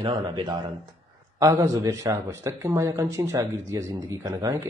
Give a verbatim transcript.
नाना बेदारंत। आगा जुबैर शाह बश्तक के माया कंशीन शागिर्दी जिंदगी का नगाएं के